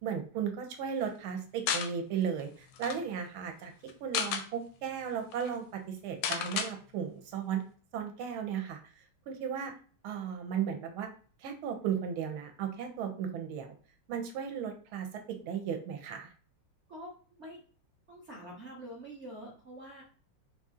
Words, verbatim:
เหมือนคุณก็ช่วยลดพลาสติกตรงนี้ไปเลยแล้วอย่างเงี้ยค่ะจากที่คุณลองพกแก้วแล้วก็ลองปฏิเสธการไม่รับถุงซ้อนซ้อนแก้วเนี่ยค่ะคุณคิดว่าเอ่อมันเหมือนแบบว่าแค่ตัวคุณคนเดียวนะเอาแค่ตัวคุณคนเดียวมันช่วยลดพลาสติกได้เยอะไหมคะก็ไม่ต้องสารภาพเลยว่าไม่เยอะเพราะว่า